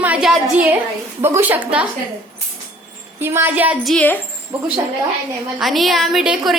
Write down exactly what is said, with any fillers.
माझी आजी आहे, बघू शकता. ही माझी आजी आहे, बघू शकता. आणि आम्ही डेकोरेशन